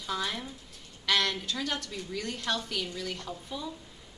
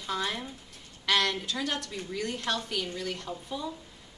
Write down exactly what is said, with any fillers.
time, and it turns out to be really healthy and really helpful.